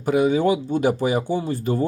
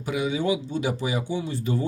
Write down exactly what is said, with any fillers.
перельот буде по якомусь доволі